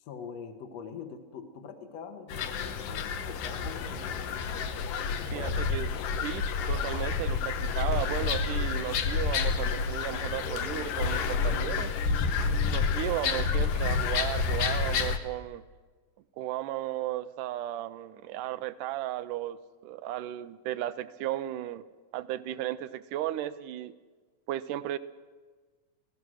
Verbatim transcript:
sobre tu colegio. ¿Tú, tú, tú practicabas? Fíjate que sí, totalmente lo practicaba. Bueno, sí, nos íbamos cuando íbamos a los libros con mis compañeros. Nos íbamos siempre a jugar, jugábamos con, jugábamos a, a retar a los al, de la sección, a de diferentes secciones y pues siempre